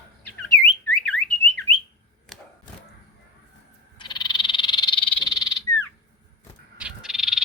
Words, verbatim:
(no speech)